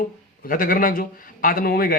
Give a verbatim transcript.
ખાતે કરી નાખજો. આ તમે ઓમેગા